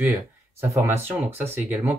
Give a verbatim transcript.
sa formation. Donc ça, c'est également